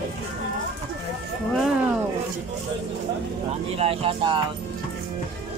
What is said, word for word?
Wow. Manila, shout out.